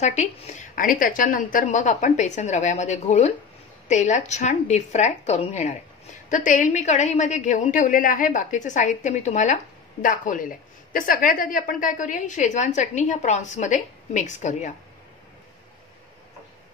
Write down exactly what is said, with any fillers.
साठी आणि त्याच्यानंतर मग आपण बेसन रव्यामध्ये घोळून तेलात छान डीप फ्राय करून घेणार आहे. तर तेल मी कढईमध्ये घेऊन ठेवलेलं आहे. बाकीचं साहित्य मी तुम्हाला दाखवलेलं आहे. तर सगळ्यात आधी आपण काय करूया, ही शेजवान चटणी ह्या प्रॉन्स मध्ये मिक्स करूया.